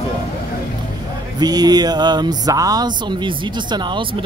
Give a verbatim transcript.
Wie ähm, sah es und wie sieht es denn aus mit